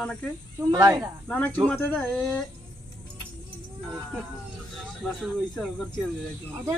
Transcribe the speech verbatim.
नानक नानक चुम्मा थे ए बस वैसा होकर चेंज हो जाएगा।